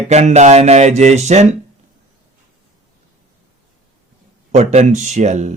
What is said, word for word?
second ionization potential.